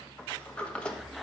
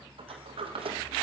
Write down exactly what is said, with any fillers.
(no speech)